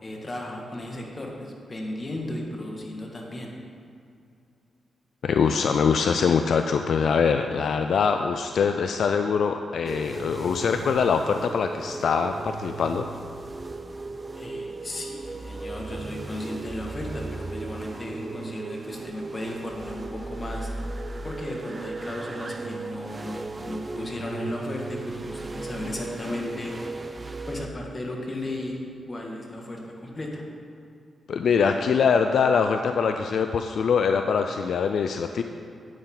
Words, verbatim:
eh, trabajamos con ese sector, pues, vendiendo y produciendo también. Me gusta, me gusta ese muchacho. Pues a ver, la verdad, ¿usted está seguro? Eh, ¿usted recuerda la oferta para la que está participando? Eh, sí, señor, yo soy consciente de la oferta, pero pues igualmente considero de que usted me puede informar un poco más, porque de pronto hay cláusulas que no, no, no pusieron en la oferta y pues me gustaría saber exactamente, pues aparte de lo que leí, cuál es la oferta completa. Pues mira, aquí la verdad, la oferta para la que usted me postuló era para auxiliar administrativo.